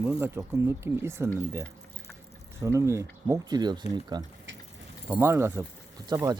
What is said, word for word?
뭔가 조금 느낌이 있었는데 저놈이 목줄이 없으니까 도망을 가서 붙잡아가지고